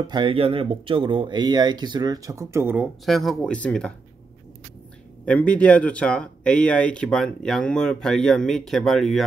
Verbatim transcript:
발견을 목적으로 에이아이 기술을 적극적으로 사용하고 있습니다. 엔비디아조차 에이아이 기반 약물 발견 및 개발 위한